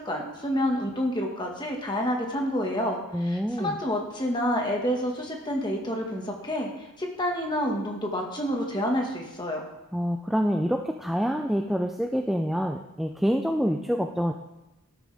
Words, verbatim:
습관, 수면, 운동 기록까지 다양하게 참고해요. 오, 스마트워치나 앱에서 수집된 데이터를 분석해 식단이나 운동도 맞춤으로 제한할 수 있어요. 어, 그러면 이렇게 다양한 데이터를 쓰게 되면 이 개인정보 유출 걱정은